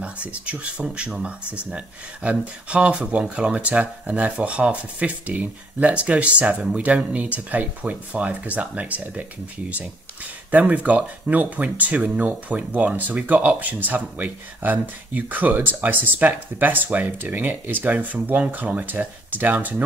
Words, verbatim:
maths, it's just functional maths, isn't it? Um, half of one kilometre and therefore half of fifteen. Let's go seven. We don't need to take zero point five because that makes it a bit confusing. Then we've got zero point two and zero point one. So we've got options, haven't we? Um, you could, I suspect the best way of doing it is going from one kilometre to down to